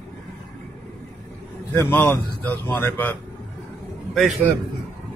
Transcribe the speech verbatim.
Tim Mullins does one, but basically